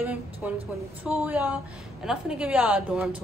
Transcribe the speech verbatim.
twenty twenty-two, y'all, and I'm finna give y'all a dorm tour.